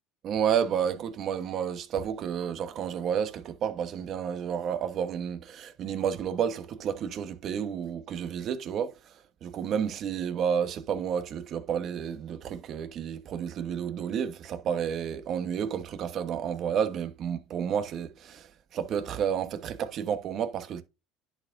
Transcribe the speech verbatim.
Ouais, bah écoute, moi, moi je t'avoue que genre quand je voyage quelque part, bah j'aime bien genre avoir une, une image globale sur toute la culture du pays où, que je visite, tu vois. Du coup, même si, bah, je sais pas moi, tu, tu as parlé de trucs euh, qui produisent de l'huile d'olive, ça paraît ennuyeux comme truc à faire dans, en voyage, mais m- pour moi, c'est, ça peut être euh, en fait très captivant pour moi parce que